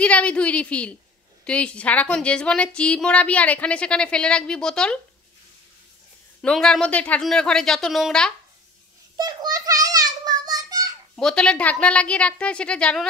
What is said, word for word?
আমি ধুই রিফিল। তুই সারাক্ষণ জেসবনের চি মোড়াবি আর এখানে সেখানে ফেলে রাখবি বোতল। নোংরার মধ্যে ঠাটুনের ঘরে যত নোংরা, বোতলের ঢাকনা লাগিয়ে রাখতে হয় সেটা জানো না?